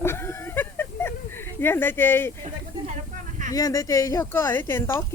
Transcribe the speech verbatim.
Yan đây chị. Yan đây chị cho coi để trên tóc.